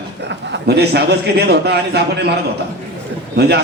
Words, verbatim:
म्हणजे शाबासकी देत होता आणि झापटे मारत होता म्हणजे